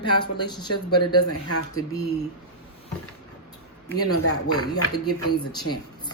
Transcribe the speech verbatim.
past relationships, but it doesn't have to be, you know, that way. You have to give things a chance.